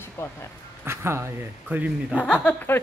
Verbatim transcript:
것 같아요. 아, 예, 걸립니다.